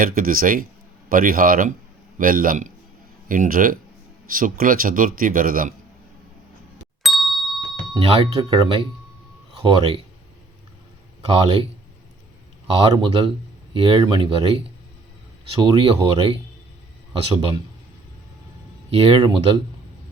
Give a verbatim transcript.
மேற்கு திசை. பரிகாரம் வெல்லம். இன்று சுக்ல சதுர்த்தி விரதம். ஞாயிற்றுக்கிழமை. ஹோரை காலை ஆறு முதல் ஏழு மணி வரை சூரிய ஹோரை அசுபம். ஏழு முதல்